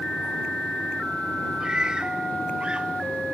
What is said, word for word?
(no speech)